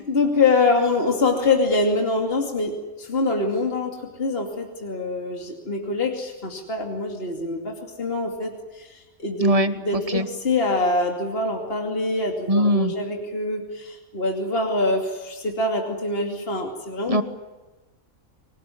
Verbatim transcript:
Donc, heu, on on s'entraide et il y a une bonne ambiance, mais souvent dans le monde de l'entreprise, en fait, heu, j'ai mes collègues, j enfin, je sais pas, moi, je les aime pas forcément, en fait et de Ouais, d'être OK. forcée à devoir leur parler, à devoir Mmh. manger avec eux ou à devoir, heu, je sais pas, raconter ma vie, enfin, c'est vraiment